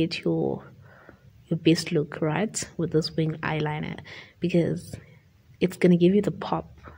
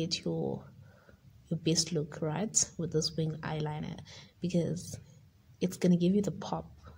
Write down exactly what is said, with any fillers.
get your your best look, right, with this wing eyeliner, because it's gonna give you the pop